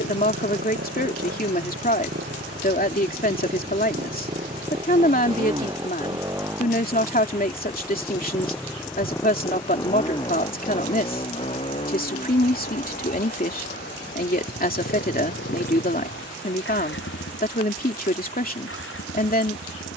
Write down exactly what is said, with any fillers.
The mark of a great spirit to humour his pride, though at the expense of his politeness. But can the man be a deep man, who knows not how to make such distinctions as a person of but moderate parts cannot miss? 'Tis supremely sweet to any fish, and yet as a fetider may do the like, can be found, that will impeach your discretion, and then